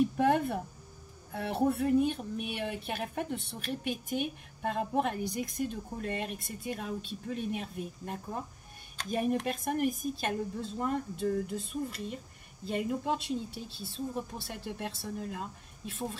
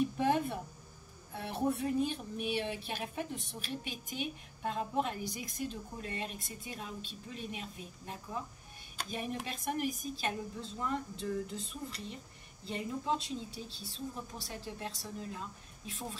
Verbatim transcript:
qui peuvent euh, revenir, mais euh, qui n'arrêtent pas de se répéter par rapport à les excès de colère, et cetera, ou qui peut l'énerver, d'accord? Il y a une personne ici qui a le besoin de, de s'ouvrir. Il y a une opportunité qui s'ouvre pour cette personne-là. Il faut